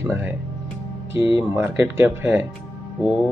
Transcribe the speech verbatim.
देखना है कि मार्केट कैप है वो